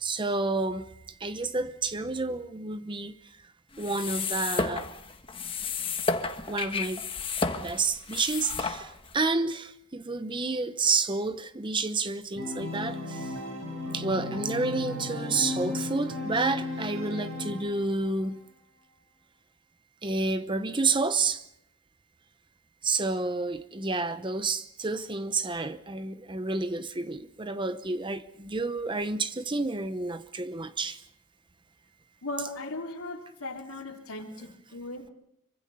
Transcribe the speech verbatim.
So I guess that tiramisu would be one of the one of my best dishes, and if it would be salt dishes or things like that. Well, I'm not really into salt food, but I would like to do a barbecue sauce. So yeah, those two things are, are, are really good for me. What about you? Are you are into cooking or not really much? Well, I don't have that amount of time to do it